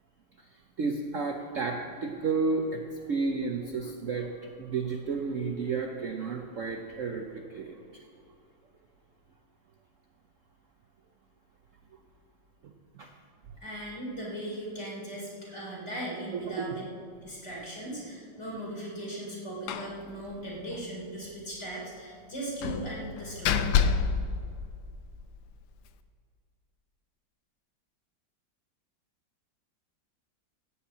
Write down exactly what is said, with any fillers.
These are tactical experiences that digital media cannot quite replicate. And the way you can just uh, dive in without the distractions, no notifications popping up, no temptation to switch tabs, just you and the story.